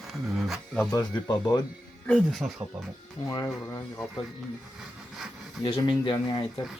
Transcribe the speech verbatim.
euh, la base n'est pas bonne, le dessin sera pas bon. Ouais, voilà, il n'y aura pas de... Il n'y a jamais une dernière étape